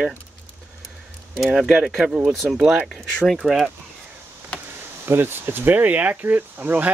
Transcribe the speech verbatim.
And I've got it covered with some black shrink wrap. But it's, it's very accurate. I'm real happy.